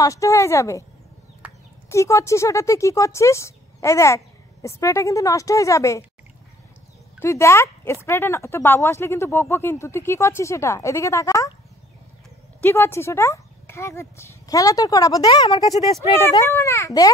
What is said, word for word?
নষ্ট হয়ে যাবে। কি করছিস ওটা? তুই কি করছিস? এই দেখ, স্প্রেটা কিন্তু নষ্ট হয়ে যাবে। তুই দেখ স্প্রেটা, তো বাবু আসলে কিন্তু বকবো কিন্তু। তুই কি করছিস সেটা? এদিকে তাকা, কি করছিস ওটা? খেলা করছিস। খেলা তোর করাবো, দে আমার কাছে দে স্প্রেটা, দে দে।